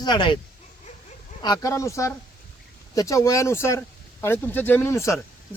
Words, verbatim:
झाड आहेत. आकारानुसार, त्याच्या वयानुसार आणि तुमच्या जमिनीनुसार